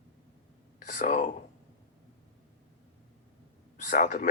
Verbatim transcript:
So South America.